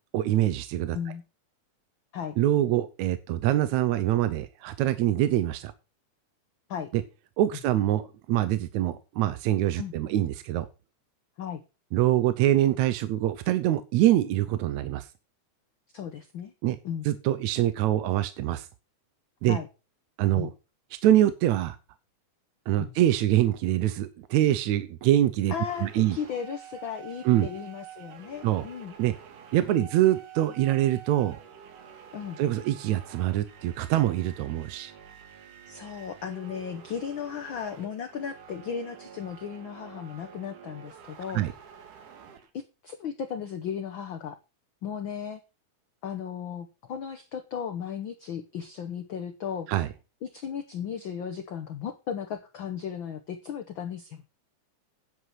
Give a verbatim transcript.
をイメージしてください。うん。はい。老後、えっと、旦那さんは今まで働きに出ていました。はい。で、奥さんも、まあ、出てても、まあ、専業主婦うん。でもいいんですけど、はい。老後、定年退職後、ふたりとも家にいることになります。そうですね。ね、うん。ずっと一緒に顔を合わしてます。で、はい。あうん。の、人によっては、あの、うん。亭主元気で留守亭主元気で留守ああ、がいい。敵で留守がいいってうん、言いますよね。うそん。う。で、やっぱりずっといられると、うん。それこそ息が詰まるっていう方もいると思うし。そう、あのね、義理の母も亡くなって、義理の父も義理の母も亡くなったんですけど、はい。いっつも言ってたんです、義理の母が。もうね、あの、この人と毎日一緒にいてると、はい。いちにちにじゅうよじかんがもっと長く感じるのよっていっつも言ってたんですよ。